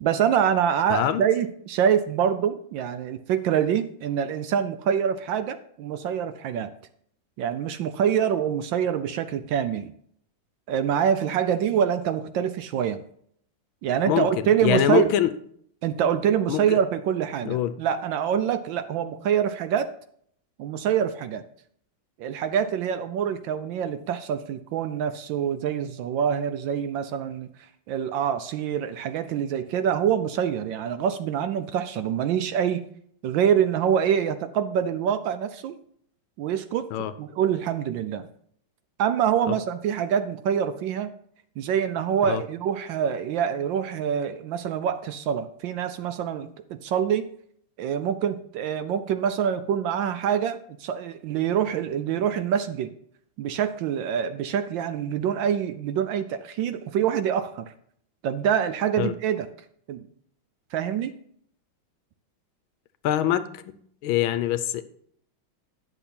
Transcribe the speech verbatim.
بس انا انا ع- فهمت؟ شايف شايف برضو يعني الفكره دي ان الانسان مخير في حاجه ومسير في حاجات. يعني مش مخير ومسير بشكل كامل. آه، معايا في الحاجه دي ولا انت مختلف شويه؟ يعني انت قلت ممكن، لي يعني مسير. ممكن. انت قلت لي مسير ممكن. في كل حاجه، قول. لا انا اقول لك لا، هو مخير في حاجات ومسير في حاجات. الحاجات اللي هي الأمور الكونية اللي بتحصل في الكون نفسه، زي الظواهر، زي مثلا الأعاصير، الحاجات اللي زي كده هو مسير، يعني غصب عنه بتحصل وماليش أي غير إن هو إيه يتقبل الواقع نفسه ويسكت اه. ويقول الحمد لله. أما هو اه. مثلا في حاجات مخير فيها، زي إن هو اه. يروح يروح مثلا وقت الصلاة، في ناس مثلا تصلي، ممكن ممكن مثلا يكون معاها حاجة تص- اللي يروح اللي يروح المسجد بشكل بشكل يعني بدون أي بدون أي تأخير، وفي واحد يأخر. طب ده الحاجة دي حلو. بإيدك، فاهمني؟ فاهمك. يعني بس